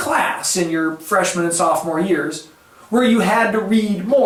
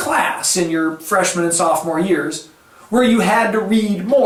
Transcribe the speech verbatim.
class in your freshman and sophomore years where you had to read more.